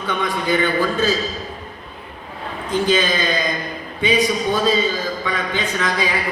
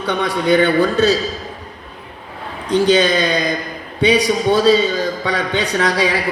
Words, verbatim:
சுருக்கமாக சொல்லிடுறேன். ஒன்று, இங்கே பேசும்போது பலர் பேசுனாங்க, எனக்கு